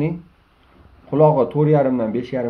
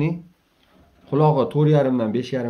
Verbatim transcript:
quloqi to'rt yarim dan besh yarim